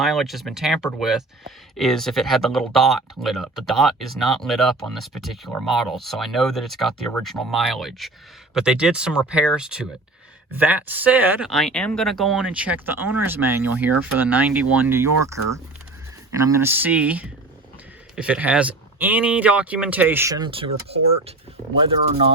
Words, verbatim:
mileage has been tampered with is if it had the little dot lit up. The dot is not lit up on this particular model, so I know that it's got the original mileage. But they did some repairs to it. That said, I am going to go on and check the owner's manual here for the ninety-one New Yorker, and I'm going to see if it has any documentation to report whether or not